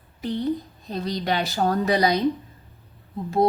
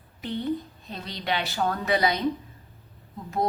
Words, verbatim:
T, heavy dash on the line, bow